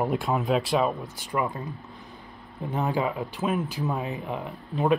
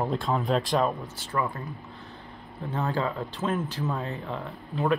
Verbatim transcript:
Probably convex out with stropping. But now I got a twin to my uh, Nordic